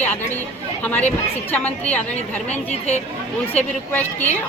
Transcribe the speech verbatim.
आदरणीय हमारे शिक्षा मंत्री आदरणीय धर्मेंद्र जी थे, उनसे भी रिक्वेस्ट किए